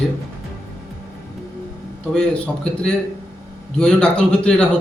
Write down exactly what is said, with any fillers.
তবে সব ক্ষেত্রে দু একজন ডাক্তারের ক্ষেত্রে এটা